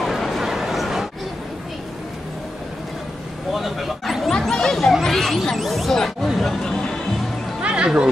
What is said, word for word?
我可以冷吗？你先冷。为什么？